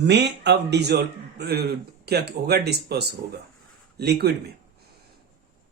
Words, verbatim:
में अब डिजोल्व क्या होगा, डिस्पर्स होगा लिक्विड में।